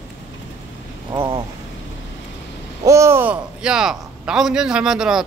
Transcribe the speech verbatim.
어. 오, 야, 나 운전 잘 만들어.